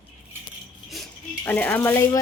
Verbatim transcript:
અને આ મલાઈ